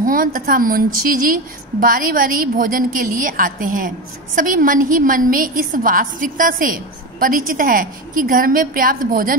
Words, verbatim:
मोहन तथा मुंशी जी बारी बारी भोजन के लिए आते हैं। सभी मन ही मन में इस वास्तविकता से परिचित है कि घर में पर्याप्त भोजन